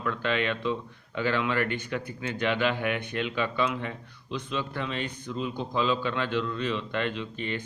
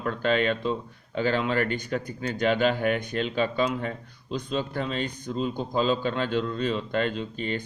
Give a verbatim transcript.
पड़ता है, या तो अगर हमारा डिश का थिकनेस ज़्यादा है, शेल का कम है, उस वक्त हमें इस रूल को फॉलो करना ज़रूरी होता है, जो कि